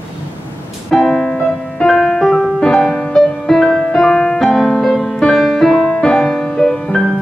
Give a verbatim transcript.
(no speech)